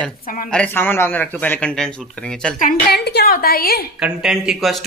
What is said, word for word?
चल सामान, अरे सामान बाद में रखो, पहले कंटेंट शूट करेंगे। चल कंटेंट क्या होता है ये? Content equals